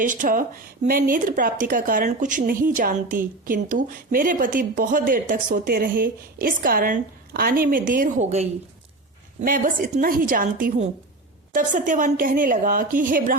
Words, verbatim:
श्रेष्ठ, मैं नेत्र प्राप्ति का कारण कुछ नहीं जानती, किंतु मेरे पति बहुत देर तक सोते रहे, इस कारण आने में देर हो गई। मैं बस इतना ही जानती हूँ। तब सत्यवान कहने लगा कि हे ब्राह्मण,